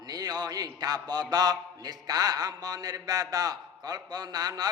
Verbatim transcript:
নিয়ইঠা পদ নিষ্কামনের বেদ কল্পনা